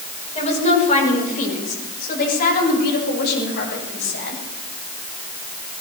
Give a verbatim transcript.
There was no finding the phoenix, so they sat on the beautiful wishing carpet and said,